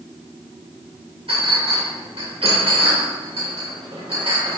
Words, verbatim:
(no speech)